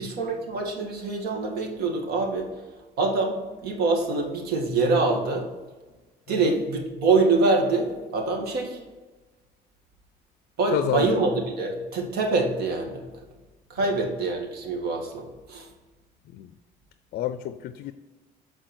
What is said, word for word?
Bir sonraki maçını biz heyecanla bekliyorduk abi. Adam İbo Aslan'ı bir kez yere aldı. Direkt boynu verdi. Adam şey bay, bayılmadı bile. Te tep etti yani. Kaybetti yani bizim İbo Aslan. Abi çok kötü gitti.